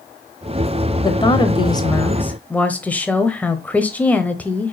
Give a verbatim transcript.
The thought of these monks was to show how Christianity